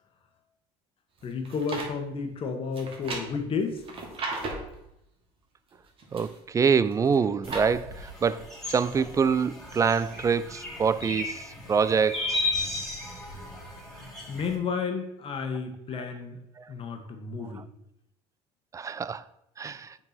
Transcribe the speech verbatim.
recover from the trauma of uh, weekdays. Okay, mood, right? But some people plan trips, parties, projects. Meanwhile, I plan not moving.